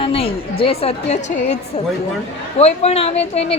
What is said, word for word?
નહીં, જે સત્ય છે એ જ સત્ય. કોઈ પણ આવે તો એને